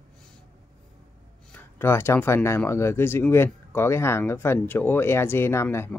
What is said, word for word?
Rồi trong phần này mọi người cứ giữ nguyên, có cái hàng cái phần chỗ E G năm này